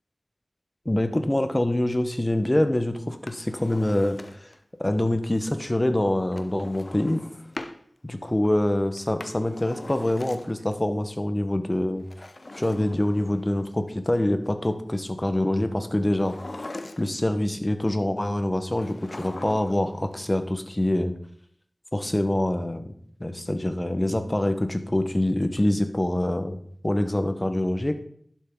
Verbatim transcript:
Bah écoute, moi la cardiologie aussi j'aime bien, mais je trouve que c'est quand même euh, un domaine qui est saturé dans, euh, dans mon pays. Du coup, euh, ça, ça m'intéresse pas vraiment. En plus, la formation au niveau de, tu avais dit au niveau de notre hôpital, il est pas top question cardiologie parce que déjà, le service, il est toujours en rénovation. Du coup, tu vas pas avoir accès à tout ce qui est forcément, euh, euh, c'est-à-dire euh, les appareils que tu peux utili- utiliser pour, euh, pour l'examen cardiologique.